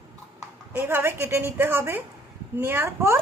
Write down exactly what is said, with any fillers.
এইভাবে কেটে নিতে হবে। নেওয়ার পর